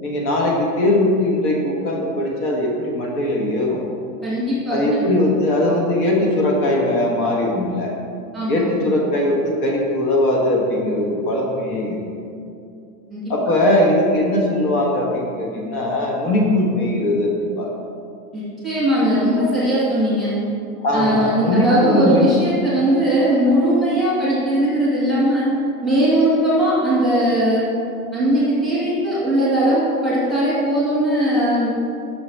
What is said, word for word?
நீங்க நாளைக்கு தேர்வுக்கு இன்றைக்கு உட்கார்ந்து படிச்சா, அது எப்படி மண்டையில ஏறும்? கண்டிப்பா, அது எப்படி கண்டிப்பா. வந்து அது வந்து ஏட்டு சுரைக்காய் மா மாறிரும்ல. ஆமா. ஏட்டு சுரைக்காய் வந்து கறிக்கு உதவாது அப்படிங்கிற ஒரு பழமொழியே இருக்கு. அப்ப கண்டிப்பா. இதுக்கு என்ன சொல்லுவாங்க அப்படின்னு கேட்டீங்கன்னா, நுனிப்புல் மேய்கிறது அப்படிம்பாங்க. நிச்சயமாங்க. ரொம்ப சரியா சொன்னீங்க. அ ஆமா. அதாவது நுனிப்புல் ஒரு மே விஷயத்த வந்து முழுமையா படிக்கிறதுங்கிறது இல்லாம, மேலோட்டமா அந்த அன்னைக்கு தேவைக்கு உள்ளது அளவுக்கு படிச்சாலே போதும்னு